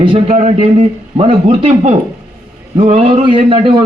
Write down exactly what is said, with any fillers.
Ration card అంటే ఏంది? మన గుర్తింపు. నువ్వు ఎవరు ఏంటంటే